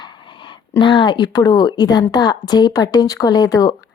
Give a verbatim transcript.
నా ఇప్పుడు ఇదంతా జై పట్టించుకోలేదు.